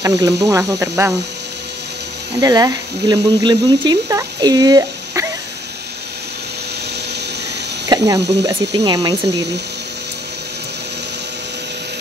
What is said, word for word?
Kan gelembung langsung terbang adalah gelembung-gelembung cinta. Iya. Gak nyambung, Mbak Siti ngemeng sendiri.